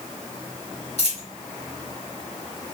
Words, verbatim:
(no speech)